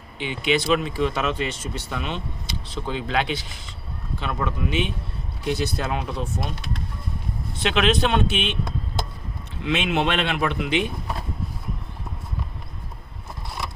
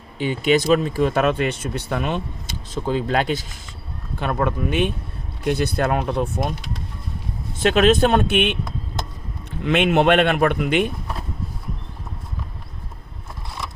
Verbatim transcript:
ఈ కేసు కూడా మీకు తర్వాత వేసి చూపిస్తాను. సో కొద్దిగా బ్లాకిష్ కనపడుతుంది. కేసు వేస్తే ఎలా ఉంటుందో ఫోన్. సో ఇక్కడ చూస్తే మనకి మెయిన్ మొబైల్ కనపడుతుంది.